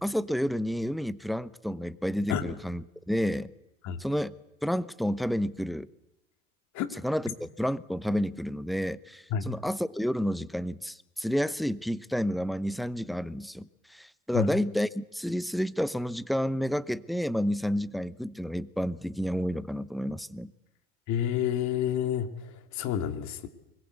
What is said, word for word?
朝と夜に海にプランクトンがいっぱい出てくる環境で、はい。そのプランクトンを食べに来る、魚たちがプランクトンを食べに来るので、はい。その朝と夜の時間につ釣れやすいピークタイムがまあに、さんじかんあるんですよ。だから大体釣りする人はその時間めがけて、まあ、に、さんじかん行くっていうのが一般的には多いのかなと思いますね。ええ、そうなんですね。